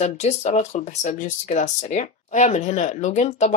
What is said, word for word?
سبجست، أنا أدخل بحساب جست كده على السريع وأعمل هنا لوجن. طبعا